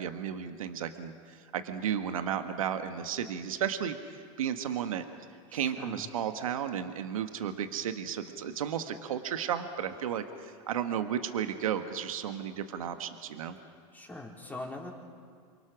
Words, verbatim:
a million things I can I can do when I'm out and about in the city, especially being someone that came from a small town and, and moved to a big city. So it's it's almost a culture shock, but I feel like I don't know which way to go because there's so many different options, you know? Sure. So another